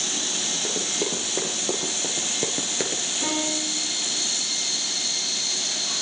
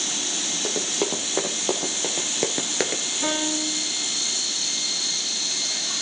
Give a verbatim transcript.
(no speech)